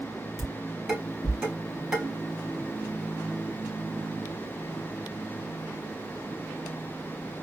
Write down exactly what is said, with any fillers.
(no speech)